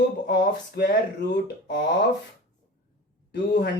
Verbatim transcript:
cube of square root of two hundred